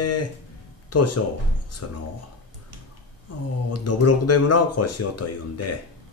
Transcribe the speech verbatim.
当初そのどぶろくで村おこしをしようというんで